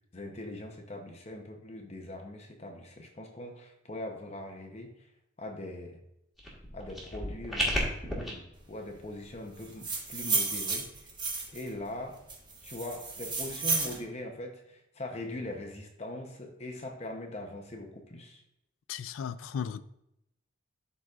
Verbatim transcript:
intelligences s'établissaient, un peu plus des armées s'établissaient. Je pense qu'on pourrait arriver à des, à des produits ou à des positions un peu plus modérées. Et là, tu vois, ces positions modérées, en fait, ça réduit les résistances et ça permet d'avancer beaucoup plus. C'est ça, prendre